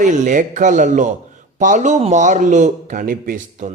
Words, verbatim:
లేఖలలో పలుమార్లు కనిపిస్తుంది.